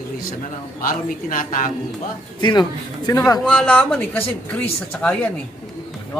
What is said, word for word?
Chris na lang. Parang may tinatago pa. Sino? Sino ba? Hindi ko nga alaman eh. Kasi Chris at saka yan eh.